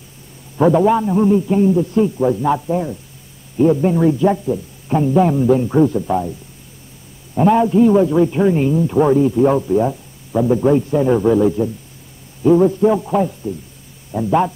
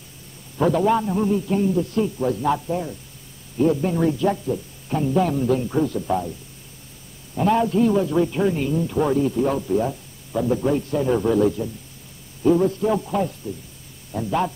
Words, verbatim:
For the one whom he came to seek was not there. He had been rejected, condemned, and crucified. And as he was returning toward Ethiopia from the great center of religion, he was still questing. And that's